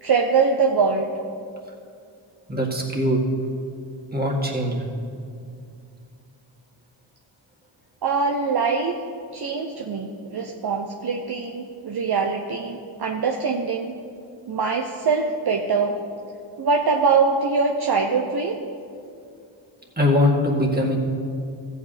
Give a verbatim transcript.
Travel the world. That's cute. What changed? Uh, life changed me. Responsibility, reality, understanding myself better. What about your childhood dream? I want to become